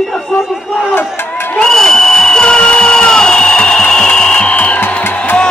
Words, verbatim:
Somos nós!